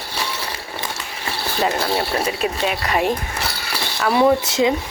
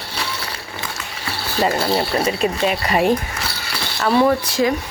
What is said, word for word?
দাঁড়ান আমি আপনাদেরকে দেখাই। আম্মু হচ্ছে